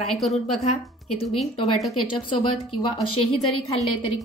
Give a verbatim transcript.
Try करून बघा. हे तुम्ही टोमॅटो केचप सोबत किंवा असेही जरी खाल्ले तरी